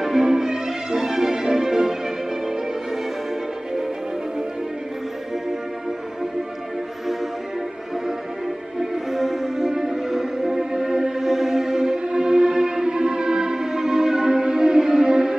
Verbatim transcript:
(no speech)